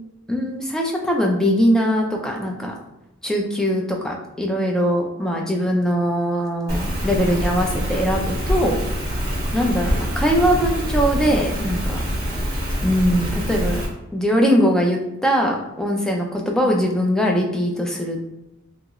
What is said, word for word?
うん、最初多分ビギナーとか、なんか中級とかいろいろ、まあ自分のレベルに合わせて選ぶと、なんだろうな、会話文帳で、なんか、うん、例えば、デュオリンゴが言った音声の言葉を自分がリピートする